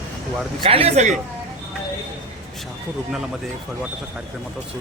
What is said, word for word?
वाढदिवस शापूर रुग्णालयामध्ये फळवाटाचा कार्यक्रम आता